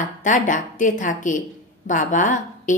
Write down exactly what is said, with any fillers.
আত্মা ডাকতে থাকে, বাবা